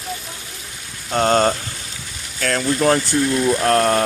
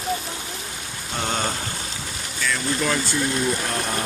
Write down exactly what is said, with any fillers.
Uh, and we're going to uh,